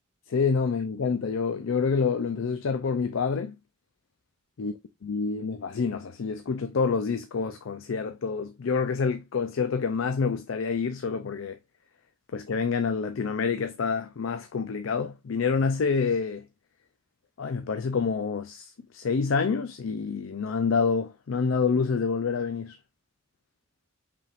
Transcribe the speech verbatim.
Sí, no, me encanta. Yo, yo creo que lo, lo empecé a escuchar por mi padre y, y me fascina. O sea, sí, escucho todos los discos, conciertos. Yo creo que es el concierto que más me gustaría ir, solo porque, pues, que vengan a Latinoamérica está más complicado. Vinieron hace, ay, me parece como s- seis años y no han dado, no han dado luces de volver a venir.